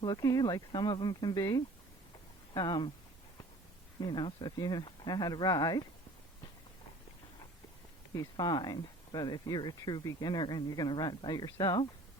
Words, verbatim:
looky like some of them can be. Um, you know, so if you know how to ride, he's fine. But if you're a true beginner and you're going to ride by yourself,